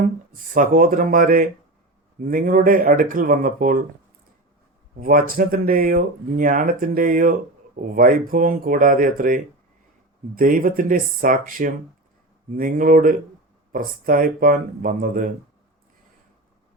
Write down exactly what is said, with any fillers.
സഹോദരന്മാരെ, നിങ്ങളുടെ അടുക്കൽ വന്നപ്പോൾ വചനത്തിൻ്റെയോ ജ്ഞാനത്തിൻ്റെയോ വൈഭവം കൂടാതെ അത്രേ ദൈവത്തിൻ്റെ സാക്ഷ്യം നിങ്ങളോട് പ്രസ്താവിപ്പാൻ വന്നത്.